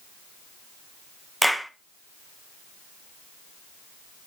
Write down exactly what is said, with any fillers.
(no speech)